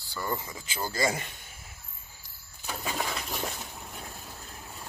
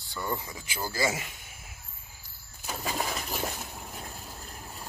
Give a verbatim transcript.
So, let it show again.